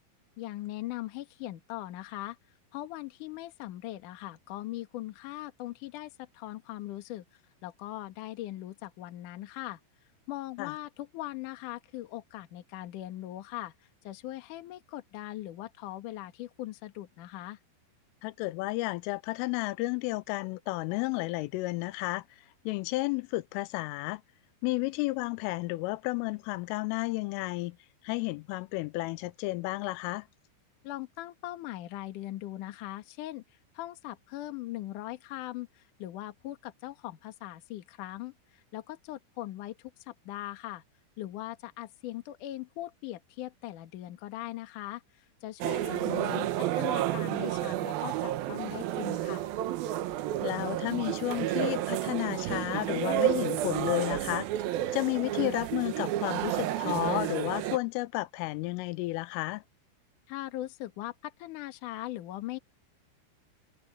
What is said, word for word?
ยังแนะนำให้เขียนต่อนะคะ เพราะวันที่ไม่สำเร็จอะค่ะก็มีคุณค่าตรงที่ได้สะท้อนความรู้สึกแล้วก็ได้เรียนรู้จากวันนั้นค่ะมองค่ะว่าทุกวันนะคะคือโอกาสในการเรียนรู้ค่ะจะช่วยให้ไม่กดดันหรือว่าท้อเวลาที่คุณสะดุดนะคะ ถ้าเกิดว่าอยากจะพัฒนาเรื่องเดียวกันต่อเนื่องหลายๆเดือนนะคะอย่างเช่นฝึกภาษามีวิธีวางแผนหรือว่าประเมินความก้าวหน้ายังไงให้เห็นความเปลี่ยนแปลงชัดเจนบ้างล่ะคะลองตั้งเป้าหมายรายเดือนดูนะคะ เช่น ท่องศัพท์เพิ่มหนึ่งร้อยคำ หรือว่าพูดกับเจ้าของภาษาสี่ครั้ง แล้วก็จดผลไว้ทุกสัปดาห์ค่ะ หรือว่าจะอัดเสียงตัวเองพูดเปรียบเทียบแต่ละเดือนก็ได้นะคะ จะช่วยให้เห็นพัฒนาได้ชัดแล้วก็จับต้องได้จริงค่ะ แล้วถ้ามีช่วงที่พัฒนาช้าหรือว่าไม่เห็นผลเลยนะคะจะมีวิธีรับมือกับความรู้สึกท้อหรือว่าควรจะปรับแผนยังไงดีล่ะคะถ้ารู้สึกว่าพัฒนาช้าหรือว่าไม่